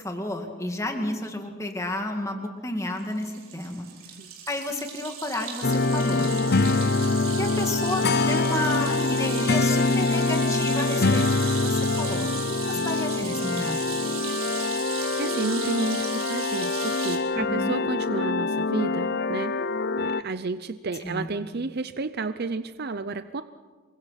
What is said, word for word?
falou, e já nisso eu já vou pegar uma bocanhada nesse tema. Aí você criou coragem, você falou. E a pessoa tem uma energia super negativa a respeito do que você falou. Você vai reagir nesse momento. E assim, não tem muito o que fazer, porque para a pessoa continuar na nossa vida, né, a gente tem, ela Sim. tem que respeitar o que a gente fala. Agora, quando